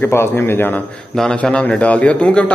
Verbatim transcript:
के पास नहीं हमने जाना, दाना शाना हमने डाल दिया। तू क्यों